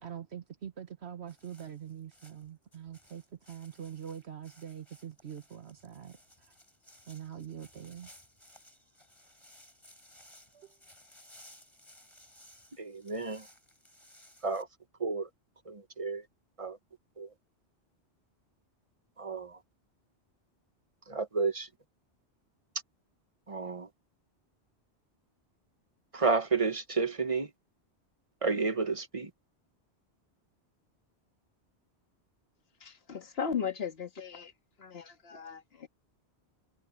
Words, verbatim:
I don't think the people at the car wash do it better than me, so I'll take the time to enjoy God's day because it's beautiful outside, and I'll yield there. Amen. Powerful pour, Queen Carrie. Powerful pour. Um, God bless you. Um, Prophetess Tiffany, are you able to speak? So much has been said, man of God.